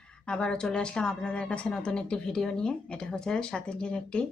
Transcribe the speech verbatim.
আবারও চলে আসলাম আপনাদের কাছে নতুন একটি ভিডিও নিয়ে। এটা হচ্ছে সাত ইঞ্চির একটি